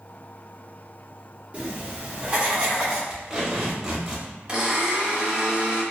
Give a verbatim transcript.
(no speech)